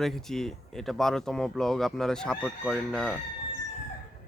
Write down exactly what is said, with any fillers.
রেখেছি। এটা বারোতম ব্লগ, আপনারা সাপোর্ট করেন না।